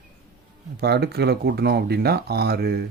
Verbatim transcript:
இப்போ அடுக்குகளை கூட்டணும் அப்படின்னா ஆறு.